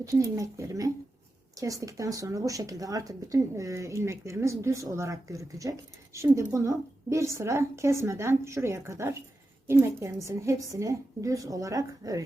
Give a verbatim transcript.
Bütün ilmeklerimi kestikten sonra bu şekilde artık bütün ilmeklerimiz düz olarak gözükecek. Şimdi bunu bir sıra kesmeden şuraya kadar ilmeklerimizin hepsini düz olarak öreceğiz.